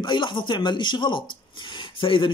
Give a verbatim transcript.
بأي لحظة تعمل إشي غلط. فإذا